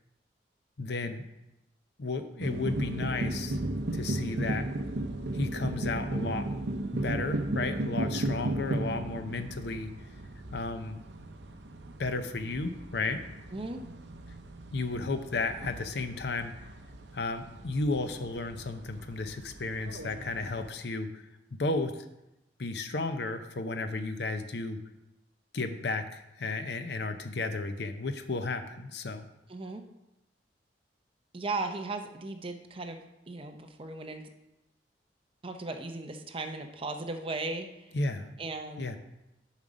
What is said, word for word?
then w- it would be nice to see that he comes out a lot better, right? A lot stronger, a lot more mentally um, better for you, right? Mm-hmm. You would hope that at the same time, uh, you also learn something from this experience that kind of helps you both be stronger for whenever you guys do get back uh, and, and are together again, which will happen. So, Mm-hmm. Yeah, he has. He did kind of, you know, before he went in, talked about using this time in a positive way, yeah, and yeah,